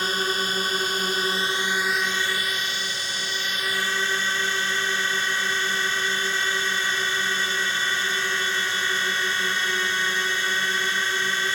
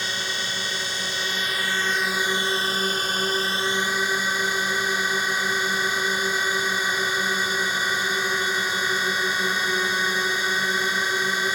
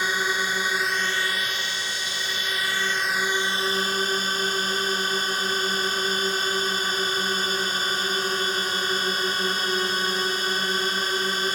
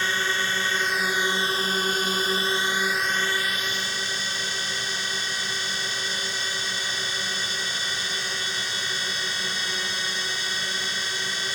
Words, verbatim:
(no speech)